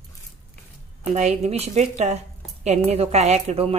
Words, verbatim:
ಒಂದು ಐದು ನಿಮಿಷ ಬಿಟ್ಟು ಎಣ್ಣೆದು ಕಾಯಕ್ಕಿಡು